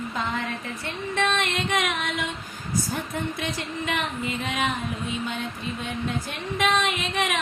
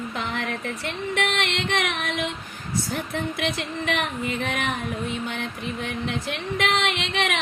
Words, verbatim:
భారత జెండా ఎగరాలోయ్, స్వతంత్ర జెండా ఎగరాలోయ్, మన త్రివర్ణ జెండా ఎగరా